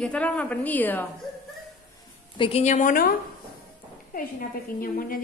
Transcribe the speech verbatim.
Está el horno prendido. Pequeña mono. Es una pequeña mona.